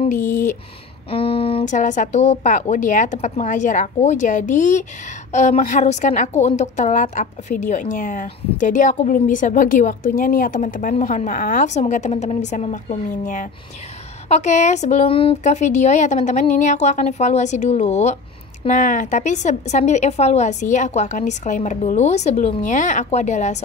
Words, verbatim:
di Hmm, salah satu P A U D ya, tempat mengajar aku. Jadi e, mengharuskan aku untuk telat up videonya. Jadi aku belum bisa bagi waktunya nih ya teman-teman, mohon maaf. Semoga teman-teman bisa memakluminya. Oke, sebelum ke video ya teman-teman, ini aku akan evaluasi dulu. Nah, tapi sambil evaluasi aku akan disclaimer dulu. Sebelumnya aku adalah